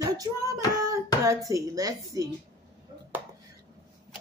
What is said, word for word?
the drama, the tea. Let's see.